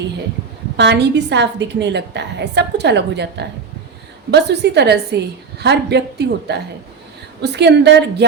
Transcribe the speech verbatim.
है, पानी भी साफ दिखने लगता है, सब कुछ अलग हो जाता है। बस उसी तरह से हर व्यक्ति होता है, उसके अंदर